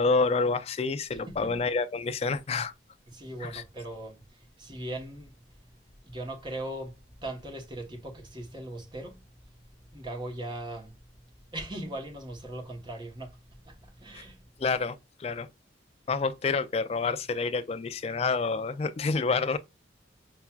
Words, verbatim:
o algo así, se lo pago en aire acondicionado. Sí, bueno, pero si bien yo no creo tanto el estereotipo que existe el bostero, Gago ya igual y nos mostró lo contrario, ¿no? Claro, claro. Más bostero que robarse el aire acondicionado del lugar